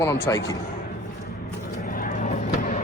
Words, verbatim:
on cycle.